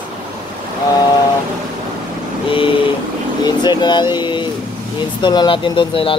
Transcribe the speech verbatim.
uh, i-insert na natin, i-install na natin doon sa ilalim.